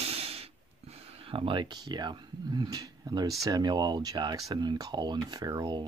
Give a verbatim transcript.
I'm like, yeah. And there's Samuel L. Jackson and Colin Farrell.